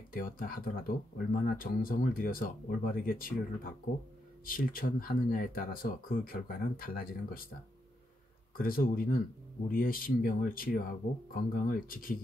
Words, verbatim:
되었다 하더라도 얼마나 정성을 들여서 올바르게 치료를 받고 실천하느냐에 따라서 그 결과는 달라지는 것이다. 그래서 우리는 우리의 신병을 치료하고 건강을 지키기